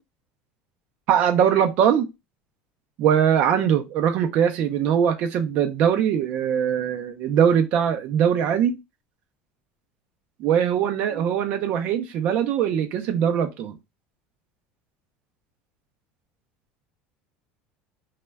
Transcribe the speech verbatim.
حقق دوري الابطال، وعنده الرقم القياسي بان هو كسب الدوري آه، الدوري بتاع الدوري عادي. وهو النا- هو النادي الوحيد في بلده اللي كسب دوري الابطال.